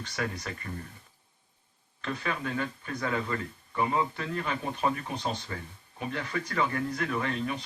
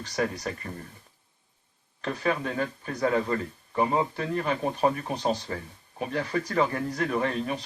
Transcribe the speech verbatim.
succèdent et s'accumulent. Que faire des notes prises à la volée? Comment obtenir un compte-rendu consensuel? Combien faut-il organiser de réunions